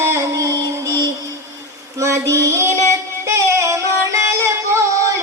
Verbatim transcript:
നീന്തി മദീനത്തെ മണൽ